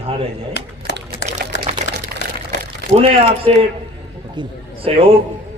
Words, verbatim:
यहाँ रह जाए। उन्हें आपसे सहयोग